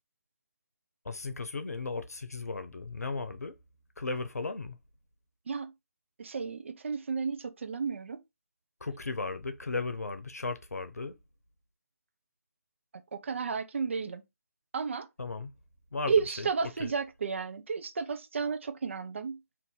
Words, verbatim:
Assassin kasıyordun, elinde artı sekiz vardı. Ne vardı? Cleaver falan mı? Ya, şey, item isimlerini hiç hatırlamıyorum. Kukri vardı, Cleaver vardı, Shard vardı. Bak, o kadar hâkim değilim ama Tamam. Vardı bir bir şey. üste Okay. basacaktı yani. Bir üste basacağına çok inandım.